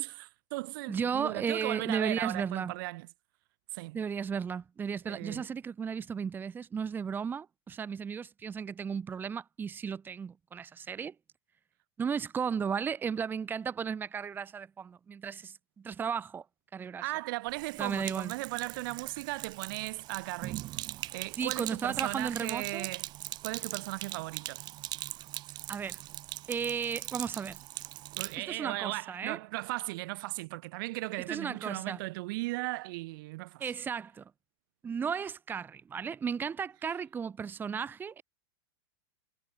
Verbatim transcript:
Entonces, Yo digo, la tengo que eh, volver a ver deberías ahora después de un par de verla. años. Sí. Deberías verla, deberías verla. Yo esa Eh, serie creo que me la he visto veinte veces, no es de broma. O sea, mis amigos piensan que tengo un problema y sí lo tengo con esa serie. No me escondo, ¿vale? En plan, me encanta ponerme a Carrie Bradshaw de fondo. Mientras, es- mientras trabajo, Carrie Bradshaw. Ah, te la pones de No, me fondo. da Tipo, en igual. vez de ponerte una música, te pones a Carrie. Eh, Sí, ¿cuál es cuando tu estaba trabajando en remoto. personaje? ¿Cuál es tu personaje favorito? A ver, eh, vamos a ver. Esto es una bueno, cosa, bueno, ¿eh? No, no es fácil, eh, no es fácil, porque también creo que Esto es depende una mucho del cosa. momento de tu vida y no es fácil. Exacto. No es Carrie, ¿vale? Me encanta Carrie como personaje.